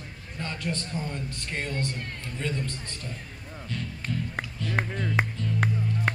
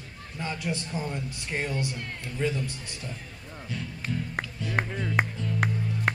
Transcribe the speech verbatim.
not just common scales and, and rhythms and stuff. Here, here.